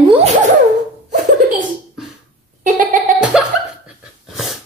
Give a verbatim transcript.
Woo!